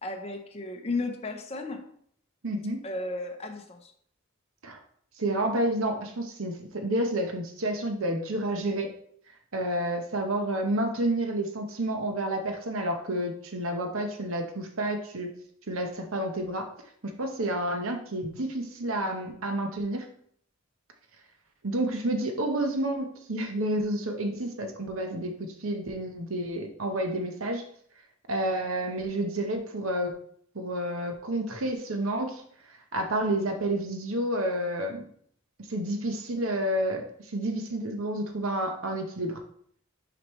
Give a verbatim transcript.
avec une autre personne Mhm. euh, à distance. C'est vraiment pas évident. Je pense que c'est, c'est- déjà, ça doit être une situation qui doit être dure à gérer. Euh, savoir euh, maintenir les sentiments envers la personne alors que tu ne la vois pas, tu ne la touches pas, tu, tu ne la serres pas dans tes bras. Donc, je pense que c'est un lien qui est difficile à, à maintenir. Donc, je me dis heureusement que les réseaux sociaux existent parce qu'on peut passer des coups de fil, des, des- envoyer des messages. Euh, mais je dirais pour, euh, pour euh, contrer ce manque, à part les appels visio, euh, c'est difficile, euh, c'est difficile, je pense, de trouver un, un équilibre.